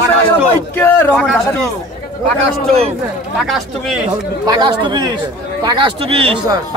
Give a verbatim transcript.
পাকাশ two পাকাশ two বিশ পাকাশ two বিশ পাকাশ two বিশ